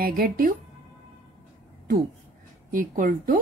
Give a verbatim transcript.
negative two equal to